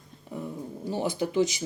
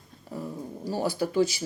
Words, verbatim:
ну, остаточно